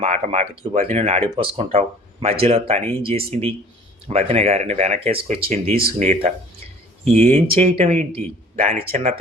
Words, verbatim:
మాట మాటకి వదినను ఆడిపోసుకుంటావు? మధ్యలో తనేం చేసింది? వదిన గారిని వెనకేసుకొచ్చింది సునీత. ఏం చేయటం ఏంటి? దాని చిన్న